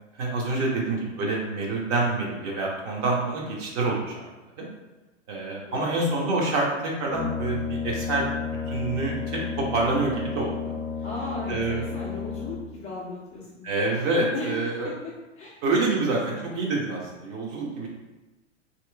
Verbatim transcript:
Hani, az önce de dediğim gibi, böyle, melodiden melodiye veya tondan tona geçişler oluyor şarkıda hep. Eee, ama en sonunda o şarkı tekrardan, böyle, bir eser bütünlüğü içerip toparlanıyor gibi de oluyor. A! Eee Enteresan, yolculuk gibi anlatıyorsun. Evet, eee, öyle gibi zaten. Çok iyi dedin aslında. Yolculuk gibi.